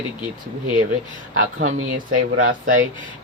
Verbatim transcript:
to get to heaven. I come in, say what I say,